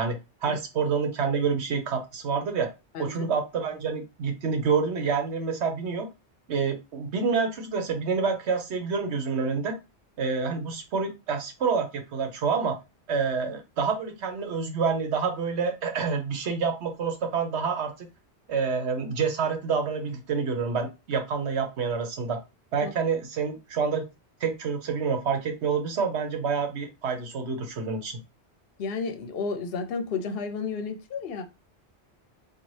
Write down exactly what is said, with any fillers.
Yani her spor dalının kendine göre bir şey katkısı vardır ya. Evet. O çocuk altta bence hani gittiğinde gördüğümde yeğenlerim mesela biniyor. Ee, bilmeyen çocuk mesela bineni ben kıyaslayabiliyorum gözümün önünde. Ee, hani bu sporu yani spor olarak yapıyorlar çoğu ama e, daha böyle kendine özgüvenli, daha böyle bir şey yapma konusunda falan daha artık e, cesaretli davranabildiklerini görüyorum ben yapanla yapmayan arasında. Belki hani senin şu anda tek çocuksa bilmiyorum fark etmiyor olabilirsin ama bence bayağı bir faydası oluyordur çocuğun için. Yani o zaten koca hayvanı yönetiyor ya.